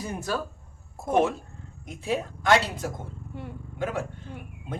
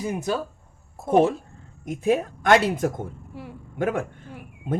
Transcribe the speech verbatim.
Inch खोल, इथे आठ इंच खोल, बरोबर.